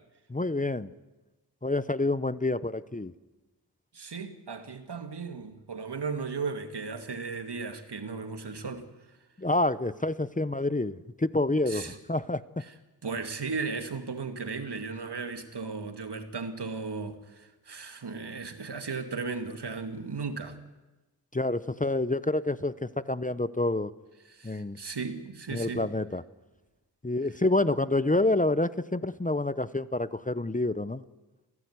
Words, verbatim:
Muy bien. Hoy ha salido un buen día por aquí. Sí, aquí también, por lo menos no llueve, que hace días que no vemos el sol. Ah, que estáis así en Madrid, tipo Oviedo. Sí, pues sí, es un poco increíble. Yo no había visto llover tanto. Es- es- ha sido tremendo, o sea, nunca. Claro, eso se- yo creo que eso es que está cambiando todo en, Sí, sí, en el sí. planeta. Y sí, bueno, cuando llueve la verdad es que siempre es una buena ocasión para coger un libro, ¿no?